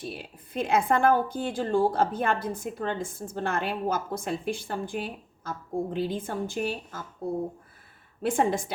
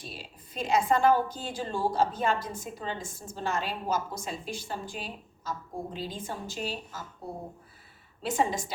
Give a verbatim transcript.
कि फिर ऐसा ना हो कि ये जो लोग अभी आप जिनसे थोड़ा डिस्टेंस बना रहे हैं वो आपको सेल्फिश समझें, आपको ग्रीडी समझें, आपको मिसअंडरस्टैंड